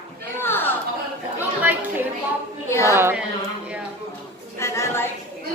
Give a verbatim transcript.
Yeah. Don't like K-pop? Yeah. Uh, yeah. And I like